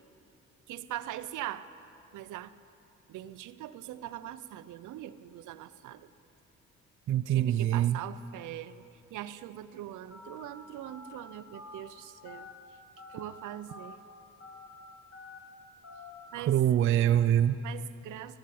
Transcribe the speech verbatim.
Quis passar esse ato, mas a bendita blusa estava amassada. Eu não ia com blusa amassada. Tive que Entendi. passar o ferro. E a chuva troando, troando, troando, troando. Eu, meu Deus do céu, o que, que eu vou fazer? Mas, Cruel, viu? mas graças